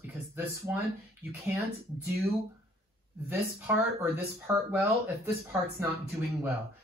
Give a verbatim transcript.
because this one, you can't do this part or this part well if this part's not doing well.